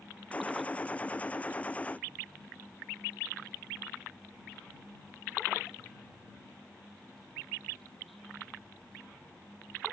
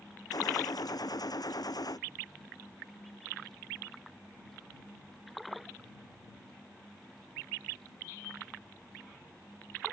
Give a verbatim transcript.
(no speech)